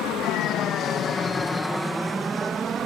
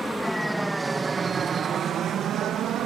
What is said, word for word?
(no speech)